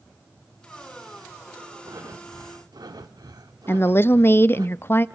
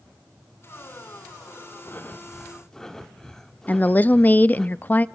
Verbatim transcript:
And the little maid in her quiet